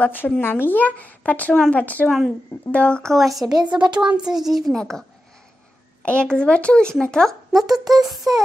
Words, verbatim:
Podszedł na Milia, patrzyłam, patrzyłam dookoła siebie, zobaczyłam coś dziwnego. A jak zobaczyłyśmy to, no to to jest